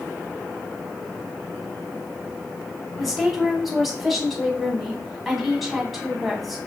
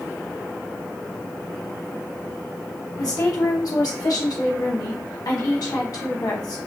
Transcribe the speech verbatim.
The staterooms were sufficiently roomy, and each had two berths,